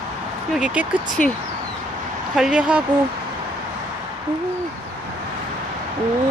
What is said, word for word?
여기 깨끗이 관리하고 오. 오.